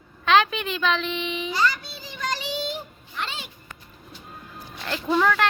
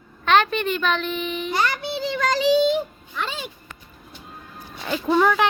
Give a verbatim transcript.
Happy Diwali. Happy Diwali. আরে এই কুমড়োটা